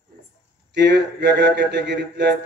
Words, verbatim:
ते वेगळ्या कॅटेगरीतल्या